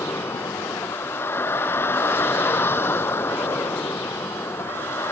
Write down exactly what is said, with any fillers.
(no speech)